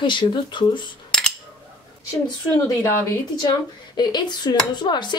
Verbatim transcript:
kaşığı da tuz. Şimdi suyunu da ilave edeceğim. Et suyunuz varsa